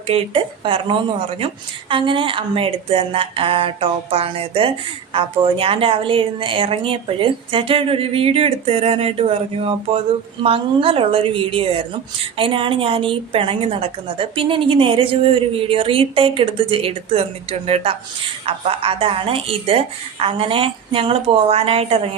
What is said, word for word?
ഒക്കെ ഇട്ട് വരണമെന്ന് പറഞ്ഞു. അങ്ങനെ അമ്മ എടുത്ത് തന്ന ടോപ്പാണിത്. അപ്പോൾ ഞാൻ രാവിലെ ഇരുന്ന് ഇറങ്ങിയപ്പോൾ ചേട്ടായിട്ട് ഒരു വീഡിയോ എടുത്ത് തരാനായിട്ട് പറഞ്ഞു. അപ്പോൾ അത് മങ്ങലുള്ളൊരു വീഡിയോ ആയിരുന്നു. അതിനാണ് ഞാൻ ഈ പിണങ്ങി നടക്കുന്നത്. പിന്നെ എനിക്ക് നേരെ ചൊവ്വേ ഒരു വീഡിയോ റീടേക്ക് എടുത്ത് എടുത്ത് തന്നിട്ടുണ്ട് കേട്ടോ. അപ്പോൾ അതാണ് ഇത്. അങ്ങനെ ഞങ്ങൾ പോവാനായിട്ട് ഇറങ്ങി.